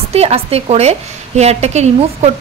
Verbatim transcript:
আস্তে আস্তে করে হেয়ারটাকে রিমুভ করতে